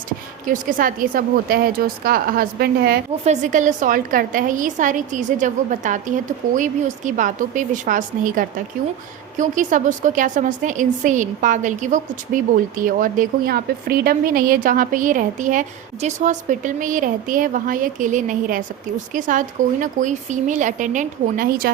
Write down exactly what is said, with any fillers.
कि उसके साथ ये सब होता है, जो उसका हस्बैंड है वो फिज़िकल असॉल्ट करता है। ये सारी चीज़ें जब वो बताती है तो कोई भी उसकी बातों पे विश्वास नहीं करता। क्यों? क्योंकि सब उसको क्या समझते हैं, इंसेन, पागल, की वो कुछ भी बोलती है। और देखो यहाँ पे फ्रीडम भी नहीं है जहाँ पे ये रहती है। जिस हॉस्पिटल में ये रहती है वहाँ ये अकेले नहीं रह सकती, उसके साथ कोई ना कोई फीमेल अटेंडेंट होना ही चाहिए।